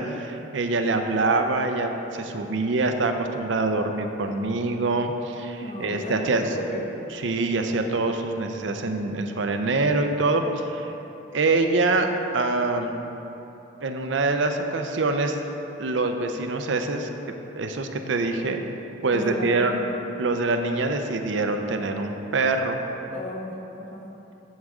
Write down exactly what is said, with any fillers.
ella le hablaba, ella se subía, estaba acostumbrada a dormir conmigo, este, hacía, sí, hacía todas sus necesidades en, en su arenero y todo. Ella, uh, en una de las ocasiones, los vecinos esos, esos que te dije, pues decidieron, los de la niña decidieron tener un perro.